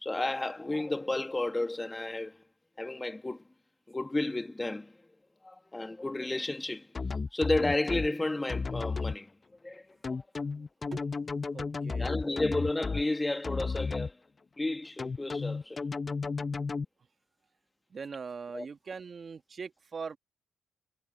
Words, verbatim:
So I have doing the bulk orders, and I have having my good goodwill with them and good relationship. So they directly refund my uh, money. Okay. यार धीरे बोलो ना please यार, थोड़ा सा यार, please request है आपसे। Then uh, you can check for